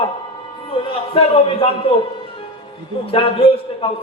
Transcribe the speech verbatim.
सर्व मी जाणतो त्या दृष्ट